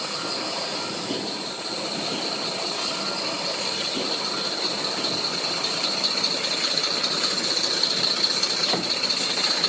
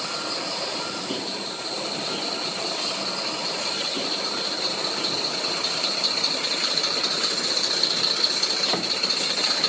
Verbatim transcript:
(no speech)